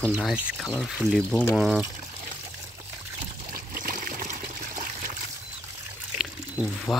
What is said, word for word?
Nice colorfully boma. Wow.